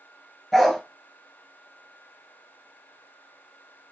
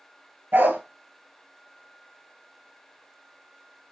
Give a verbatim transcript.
(no speech)